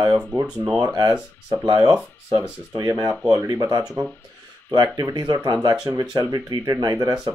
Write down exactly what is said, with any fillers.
of goods nor as supply of services. तो ये मैं आपको ऑलरेडी बता चुका हूँ. तो activities or transaction which shall be treated neither as